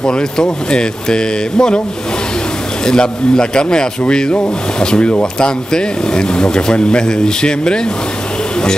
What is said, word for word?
Por esto, este, bueno, la, la carne ha subido, ha subido bastante en lo que fue el mes de diciembre.